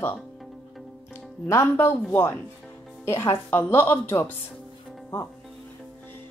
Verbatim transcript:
Number one, it has a lot of jobs. Wow.